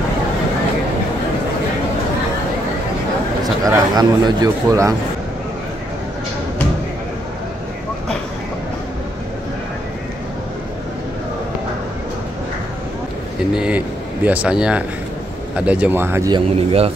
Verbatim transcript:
Sekarang akan menuju pulang. Ini biasanya ada jemaah haji yang meninggal